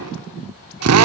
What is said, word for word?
(no speech)